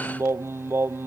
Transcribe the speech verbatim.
bom bom